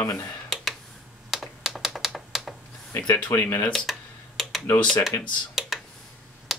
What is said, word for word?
and make that twenty minutes, no seconds.